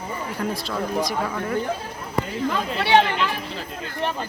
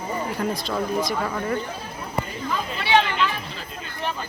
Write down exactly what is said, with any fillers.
এখানে স্টল দিয়েছে খাবারের।